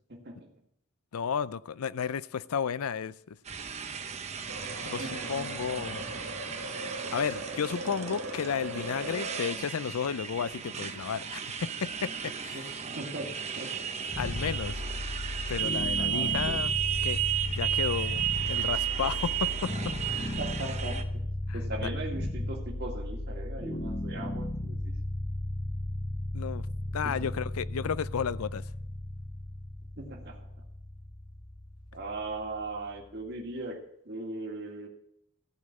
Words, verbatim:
No, no, co- no hay no hay respuesta buena. Es, es- yo supongo. A ver, yo supongo que la del vinagre te echas en los ojos y luego vas y te puedes grabar. Al menos. Pero la de la lija, ¿qué? Ya quedó el raspado. Pues también hay distintos tipos de lija, ¿eh? Hay unas de agua, entonces sí. No. Ah, yo creo que, yo creo que escojo las gotas. Ay, tú diría que